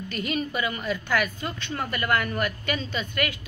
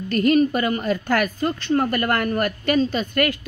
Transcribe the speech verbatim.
बुद्धिहीन परम अर्थात सूक्ष्म बलवान व अत्यंत श्रेष्ठ